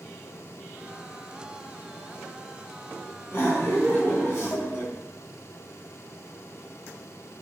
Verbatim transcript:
(no speech)